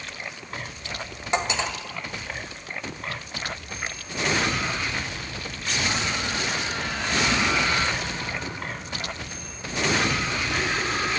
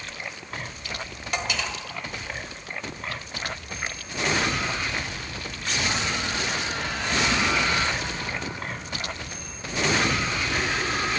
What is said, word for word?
(no speech)